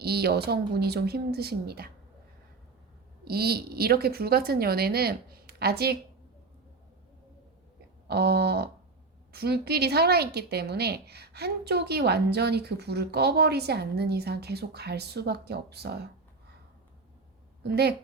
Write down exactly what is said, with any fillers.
이 여성분이 좀 힘드십니다. 이 이렇게 불같은 연애는 아직 어, 불길이 살아있기 때문에 한쪽이 완전히 그 불을 꺼버리지 않는 이상 계속 갈 수밖에 없어요. 근데